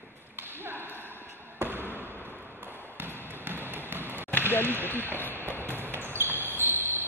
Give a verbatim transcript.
Idealista,